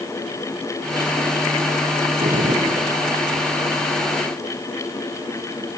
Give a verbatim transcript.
(no speech)